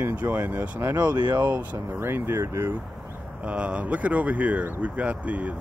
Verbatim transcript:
Enjoying this, and I know the elves and the reindeer do. Uh, look at over here. We've got the